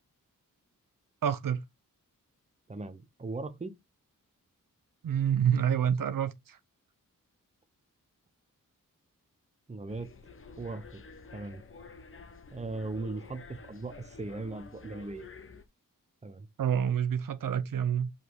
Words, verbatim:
اخضر. تمام، ورقي. مم. ايوه انت قربت. نبات ورقي، تمام. آه ومش بيتحط في أطباق أساسية، دايما أطباق جانبية. تمام. اه مش بيتحط على الاكل عموما.